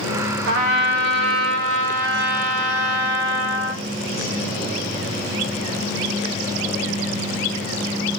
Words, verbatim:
(no speech)